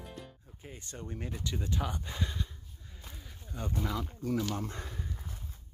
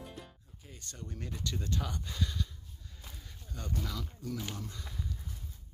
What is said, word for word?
Okay, so we made it to the top of Mount Unamum.